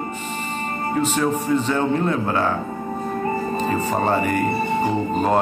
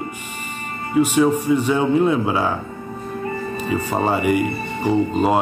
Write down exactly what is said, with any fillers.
que o Senhor fizer eu me lembrar, eu falarei com glória.